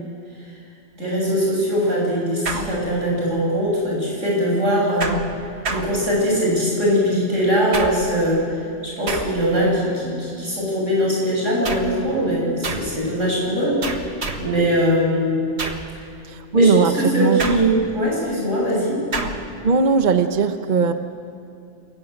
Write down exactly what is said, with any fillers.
des réseaux sociaux, enfin des, des sites internet de rencontres, du fait de voir, euh, de constater cette disponibilité-là. Je pense qu'il y en a qui, qui, qui sont tombés dans ce piège-là, malheureusement, mais c'est dommage pour eux. Mais euh, oui, non, après, non. Qui... Ouais, excuse-moi, vas-y. Non, non, j'allais dire que